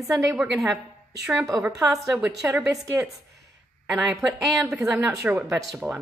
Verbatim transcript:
Sunday we're gonna have shrimp over pasta with cheddar biscuits. And I put and because I'm not sure what vegetable I'm